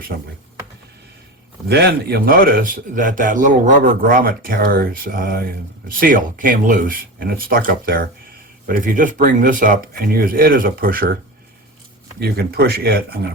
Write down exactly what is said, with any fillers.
assembly. Then you'll notice that that little rubber grommet carries, uh, seal came loose and it's stuck up there. But if you just bring this up and use it as a pusher, you can push it. I'm going